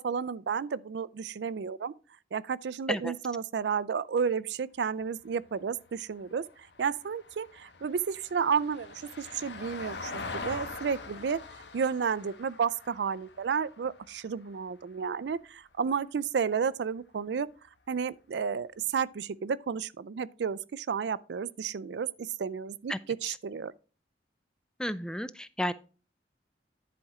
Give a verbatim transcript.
falanım ben de bunu düşünemiyorum. Ya, kaç yaşında Evet. insanız herhâlde, öyle bir şey kendimiz yaparız, düşünürüz. Ya, sanki böyle biz hiçbir şeyden anlamıyormuşuz, hiçbir şey bilmiyormuşuz gibi sürekli bir yönlendirme, baskı hâlindeler. Böyle aşırı bunaldım yani ama kimseyle de tabii bu konuyu, hani, eee, sert bir şekilde konuşmadım. Hep diyoruz ki şu an yapmıyoruz, düşünmüyoruz, istemiyoruz deyip Evet. geçiştiriyorum. Hı hı. Yani